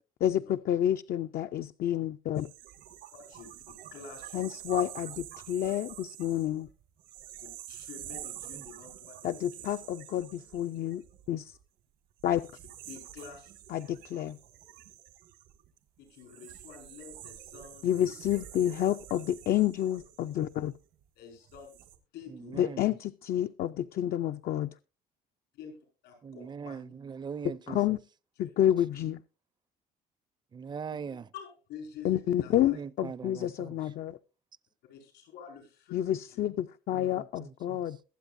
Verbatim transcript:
There's a preparation that is being done. Hence why I declare this morning that the path of God before you is like I declare. You receive the help of the angels of the Lord, the entity of the kingdom of God. Amen. Hallelujah, Jesus. Come to go with you. Yeah, yeah. In the name of Jesus of Nazareth, you receive the fire of God